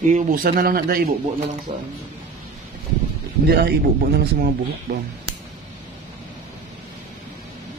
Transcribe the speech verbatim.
Iubusan na lang na, ibubo na lang sa ano. Hindi ah, ibubo na lang sa mga buhok ba.